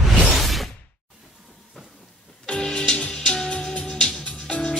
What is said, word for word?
(no speech)